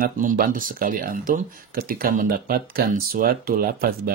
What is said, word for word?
sangat membantu sekali antum ketika mendapatkan suatu lafaz